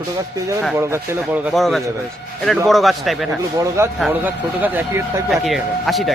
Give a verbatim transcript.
ছোট গাছ পেয়ে যাবেন, বড় গাছ চাইলে বড় গাছ বড় গাছ পেয়ে যাবেন। এটা একটু বড় গাছ টাইপের, এগুলো বড় গাছ, বড় গাছ ছোট গাছ একই রেট থাকবে, একই রেট আশি টাকা।